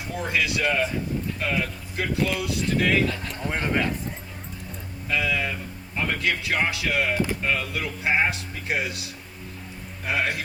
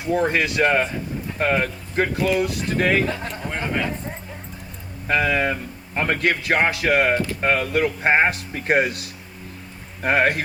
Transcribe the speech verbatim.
Wore his uh, uh, good clothes today. I'll wear the best. Um, I'm gonna give Josh a, a little pass because uh, he